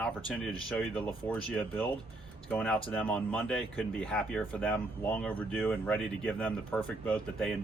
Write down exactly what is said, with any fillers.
Opportunity to show you the LaForgia build. It's going out to them on Monday. Couldn't be happier for them. Long overdue and ready to give them the perfect boat that they